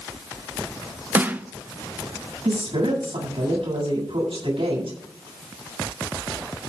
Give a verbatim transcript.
His spirits sank a little as he approached the gate.